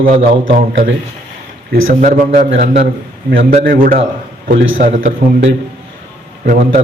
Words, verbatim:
తాగుతూ ఉంటుంది. ఈ సందర్భంగా మీరందరూ మీ అందరినీ కూడా పోలీస్ శాఖ తరఫు నుండి మేమంతా